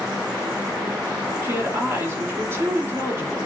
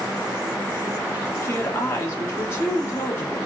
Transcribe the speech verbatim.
He had eyes which were too intelligible